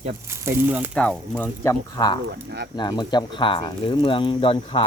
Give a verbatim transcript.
จะเป็นเมืองเก่าเมืองจำข่านะเมืองจำข่าหรือเมืองดอนคา